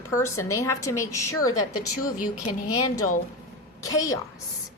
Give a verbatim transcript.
person. They have to make sure that the two of you can handle chaos.